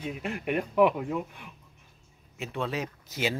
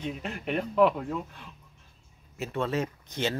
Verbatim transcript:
เดี๋ยวจะพ่อผมอยู่เป็นตัวเลขเขียน